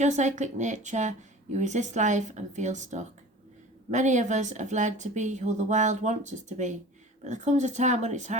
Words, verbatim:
Geocyclic nature, you resist life and feel stuck. Many of us have learned to be who the world wants us to be, but there comes a time when it's hard